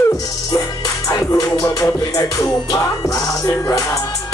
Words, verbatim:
Yeah, I grew up up in that Tupac, round and round.